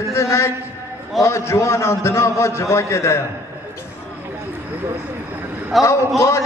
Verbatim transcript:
Demek o juan andına o cıva kedaya.